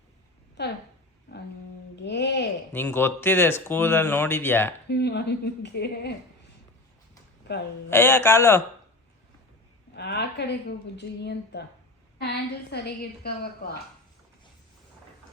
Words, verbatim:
ಹಂಗೆ ನಿಂಗೆ ಗೊತ್ತಿದೆ, ಸ್ಕೂಲಲ್ಲಿ ನೋಡಿದ್ಯಾ? ಹಂಗೆ ಅಯ್ಯ ಕಾಲು ಆ ಕಡೆಗೆ ಹೋಗು ಜುಯಿ ಅಂತ. ಹ್ಯಾಂಡಲ್ ಸರಿಯಾಗಿ ಇಟ್ಕೋಬೇಕು.